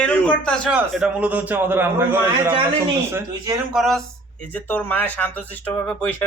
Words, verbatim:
এরকম করতাছস এটা মূলত হচ্ছে আমাদের আমরা করে জানেনি তুই যেরকম করস এই যে তোর মা শান্তশিষ্টভাবে বসে